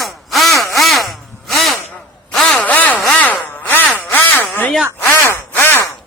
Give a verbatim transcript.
नहीं